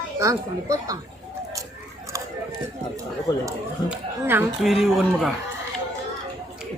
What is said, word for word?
Langsung dipotong. Kenyang. Pilihan merah.